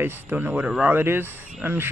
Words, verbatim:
I still know what a rowlet is. I'm sure